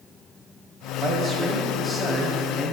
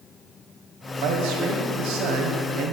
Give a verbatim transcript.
Let us read the Son